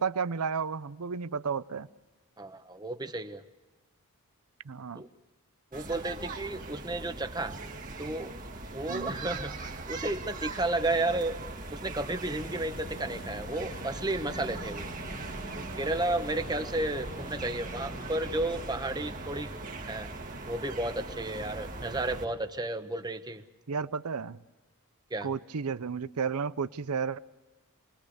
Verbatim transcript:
पता क्या मिलाया होगा, हमको भी नहीं पता होता है। हाँ वो भी सही है। तो हाँ। वो बोल रहे थे कि उसने जो चखा तो वो उसे इतना तीखा लगा यार, उसने कभी भी जिंदगी में इतना तीखा नहीं खाया। वो असली मसाले थे वो। केरला मेरे ख्याल से घूमना चाहिए, वहाँ पर जो पहाड़ी थोड़ी है वो भी बहुत अच्छी है यार, नज़ारे बहुत अच्छे है बोल रही थी। यार पता है, क्या? कोच्चि जैसे मुझे केरला में कोच्चि शहर